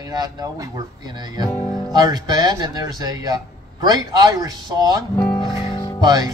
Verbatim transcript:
I know we were in a uh, Irish band, and there's a uh, great Irish song by